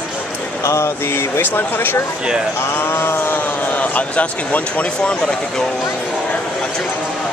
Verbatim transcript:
Uh, the Wasteland Punisher? Yeah. Uh, I was asking one twenty for him, but I could go one hundred.